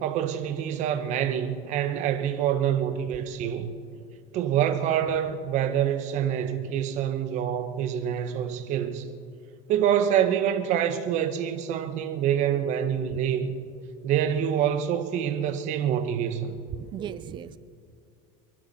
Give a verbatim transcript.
Opportunities are many, and every corner motivates you to work harder, whether it's an education, job, business, or skills. Because everyone tries to achieve something big, and when you live there, you also feel the same motivation. Yes, yes.